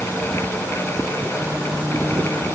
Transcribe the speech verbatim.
(no speech)